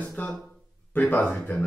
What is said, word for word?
Припазите ме.